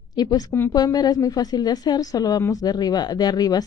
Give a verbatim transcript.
Y pues como pueden ver es muy fácil de hacer, solo vamos de arriba, de arriba